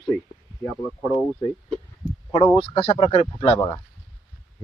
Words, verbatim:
आहे, हे आपला खोडवा ऊस आहे. खोडवा ऊस कशा प्रकारे फुटला बघा.